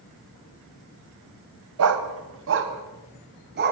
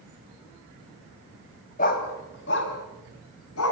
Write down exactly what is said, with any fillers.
(no speech)